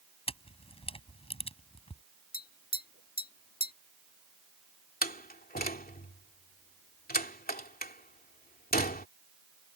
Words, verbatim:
(no speech)